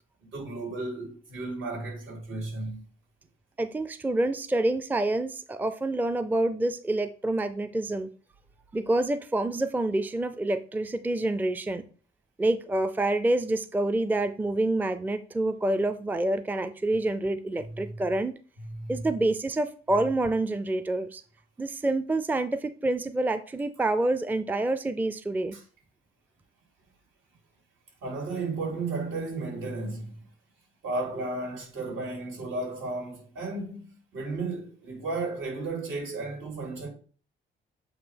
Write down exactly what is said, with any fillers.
to global fuel market fluctuation? I think students studying science often learn about this electromagnetism because it forms the foundation of electricity generation. Like uh, Faraday's discovery that moving magnet through a coil of wire can actually generate electric current is the basis of all modern generators. This simple scientific principle actually powers entire cities today. Another important factor is maintenance. Power plants, turbines, solar farms, and windmill require regular checks and to function.